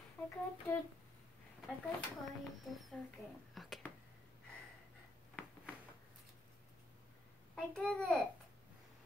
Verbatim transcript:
I got the. I got try this again. Okay. I did it.